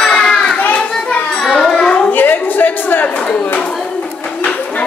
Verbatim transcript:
Niegrzeczna była.